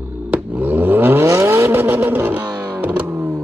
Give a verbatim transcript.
(no speech)